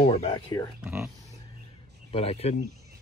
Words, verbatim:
lower back here. Uh-huh. But I couldn't